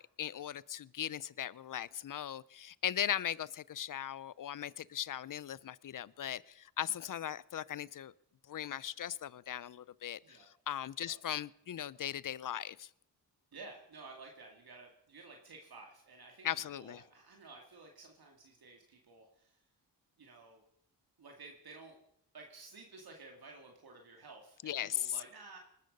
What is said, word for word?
in order to get into that relaxed mode. And then I may go take a shower, or I may take a shower and then lift my feet up. But I sometimes I feel like I need to bring my stress level down a little bit, Yeah. um, just from you know day to day life. Yeah, no, I like that. You gotta you gotta like take five. And I think Absolutely. people, I I don't know, I feel like sometimes these days people, you know, like they they don't like sleep is like a vital import of your health, and people Yes. like nah.